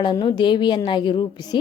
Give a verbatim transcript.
ಗಳನ್ನು ದೇವಿಯನ್ನಾಗಿ ರೂಪಿಸಿ